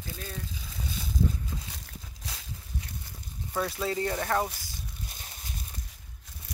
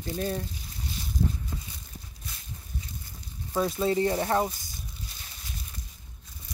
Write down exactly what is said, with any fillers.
And then first lady of the house.